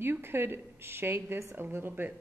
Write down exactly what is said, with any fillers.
You could shade this a little bit